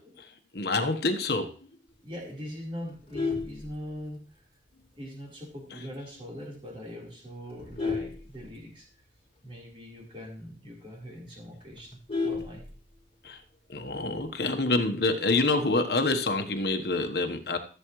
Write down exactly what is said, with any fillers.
I don't think so. Yeah, this is not it is not it's not so popular as others, but I also like the lyrics. Maybe you can you can hear in some occasion. Well, I Oh, okay. I'm gonna. The, uh, you know what other song he made? The, the uh,